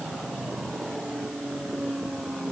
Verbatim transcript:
(no speech)